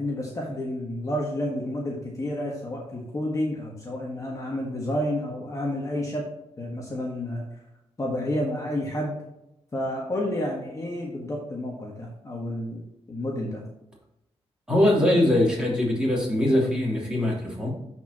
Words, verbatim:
اني بستخدم لارج لانجويج موديل كتيره، سواء في الكودينج او سواء ان انا اعمل ديزاين او اعمل اي شات مثلا طبيعيه مع اي حد. فقول لي يعني ايه بالضبط الموقع ده او الموديل ده؟ هو زي زي شات جي بي تي، بس الميزه فيه ان فيه ميكروفون